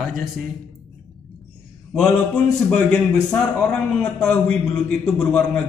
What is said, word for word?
aja sih. Walaupun sebagian besar orang mengetahui belut itu berwarna